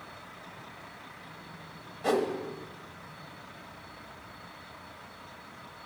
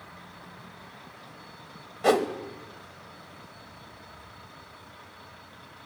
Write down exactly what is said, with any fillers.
(no speech)